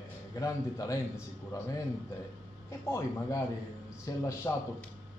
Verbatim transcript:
grandi talenti sicuramente, e poi magari si è lasciato